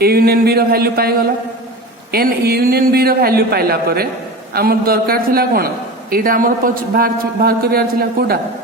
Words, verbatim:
A union B row value pi गला N union B रो value पाइला परे हमर दरकार थिला कोन एटा हमर बाहर बाहर करियार थिला कोटा